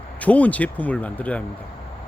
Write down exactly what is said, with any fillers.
좋은 제품을 만들어야 합니다.